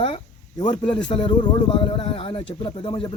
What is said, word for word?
ఎవరు పిల్లలు ఇస్తలేరు, రోడ్లు బాగలేవని ఆయన చెప్పిన పెద్దమ్మ చెప్పిన